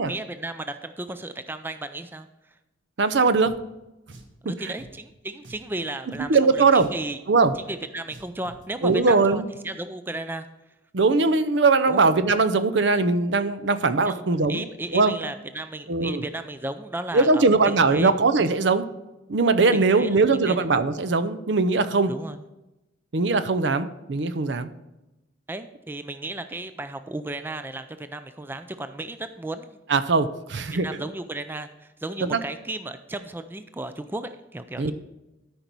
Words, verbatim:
Mỹ ở Việt Nam mà đặt căn cứ quân sự tại Cam Ranh bạn nghĩ sao? Làm sao mà được? Ừ, thì đấy, chính chính chính vì là làm Quyền có cho đâu, chính vì đúng không? chính vì Việt Nam mình không cho. Nếu mà Đúng Việt Nam cho rồi. thì sẽ giống Ukraine. Đúng, nhưng nhưng mà bạn đang Đúng bảo Việt không? Nam đang giống Ukraine thì mình đang đang phản bác là không giống, Ý ý đúng ý mình không? là Việt Nam mình Ừm. Việt Việt Nam mình giống đó Nếu là trong ở trường hợp cái bạn bảo thì nó cái có thể sẽ giống, nhưng mà đấy là Mình nếu thấy nếu trong mình trường hợp bạn thấy bảo nó sẽ giống, nhưng mình nghĩ là Đúng không. rồi. Mình nghĩ là không dám, mình nghĩ không dám. Đấy, thì mình nghĩ là cái bài học của Ukraine này làm cho Việt Nam mình không dám, chứ còn Mỹ rất muốn À, không. Việt Nam giống như Ukraine, giống như Thật một ra cái kim ở châm sô đít của Trung Quốc ấy, kiểu kiểu Ừm. như